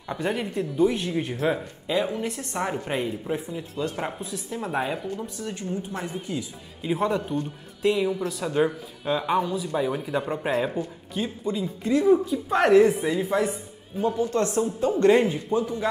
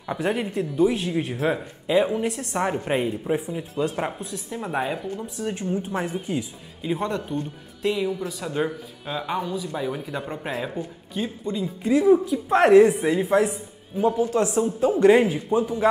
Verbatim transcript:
Apesar de ele ter dois gigas de RAM, é o necessário para ele, para o iPhone oito Plus, para o sistema da Apple, não precisa de muito mais do que isso. Ele roda tudo, tem aí um processador uh, A onze Bionic da própria Apple, que por incrível que pareça, ele faz uma pontuação tão grande quanto um